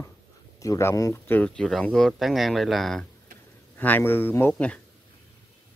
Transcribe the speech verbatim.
chiều rộng chiều, chiều rộng của tán ngang đây là hai mươi mốt nha.